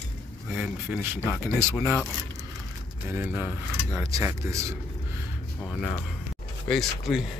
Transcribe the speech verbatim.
Go ahead and finish knocking this one out. And then uh, we gotta tap this on out. Basically,